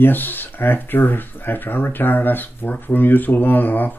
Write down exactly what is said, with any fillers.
Yes, after after I retired, I worked for a mutual loan office.